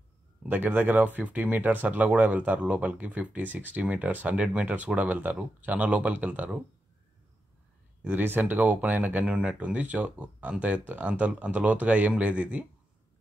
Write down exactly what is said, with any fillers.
దగ్గర దగ్గర fifty metres అట్లా కూడా వెళ్తారు లోపలికి, fifty sixty metres hundred metres కూడా వెళ్తారు, చాలా లోపలికి వెళ్తారు. ఇది రీసెంట్గా ఓపెన్ అయిన గని ఉన్నట్టుంది. అంత అంత అంత లోతుగా ఏం లేదు ఇది.